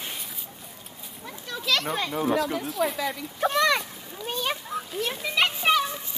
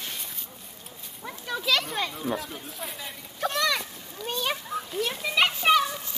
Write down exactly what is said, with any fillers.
Let's go this no, way. No, no, let's go this way, baby. Come on, Mia. Here's the next house.